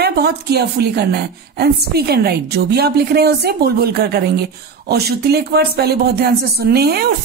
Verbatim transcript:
बहुत केयरफुली करना है। एंड स्पीक एंड राइट, जो भी आप लिख रहे हैं उसे बोल बोल कर करेंगे। और श्रुतिलेख वर्ड्स पहले बहुत ध्यान से सुनने हैं और